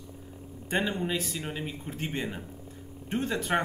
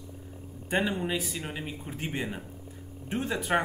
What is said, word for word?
ده نمونه سینونیمی کردی بینه. Do the